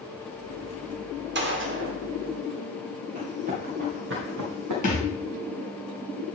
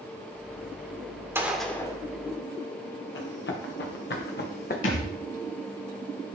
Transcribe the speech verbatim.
(no speech)